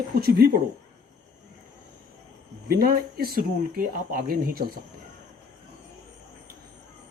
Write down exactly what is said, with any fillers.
कुछ भी पढ़ो, बिना इस रूल के आप आगे नहीं चल सकते।